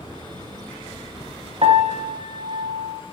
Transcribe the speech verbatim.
(no speech)